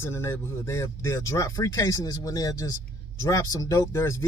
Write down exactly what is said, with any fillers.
in the neighborhood. They'll, they'll drop free casings when they'll just drop some dope. There's